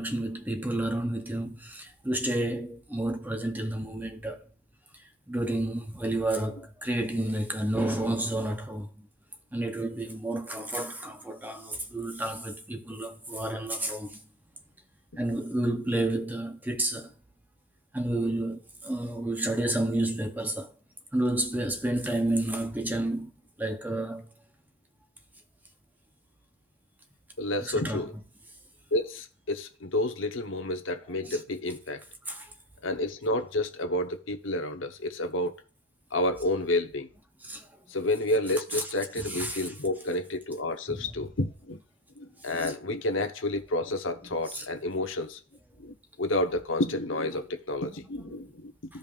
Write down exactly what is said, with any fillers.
with people around with you, to stay more present in the moment uh, during while you are creating like a no phone zone at home, and it will be more comfort comfort and we will talk with people who are in the home, and we will play with the kids uh, and we will uh, we will study some newspapers uh, and we will sp- spend time in uh, kitchen like uh, Well, that's so etc. true. It's it's those little moments that make the big impact. And it's not just about the people around us, it's about our own well-being. So when we are less distracted, we feel more connected to ourselves too. And we can actually process our thoughts and emotions without the constant noise of technology.